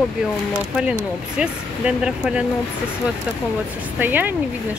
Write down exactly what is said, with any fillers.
Фаленопсис, дендрофаленопсис, вот в таком вот состоянии. Видно,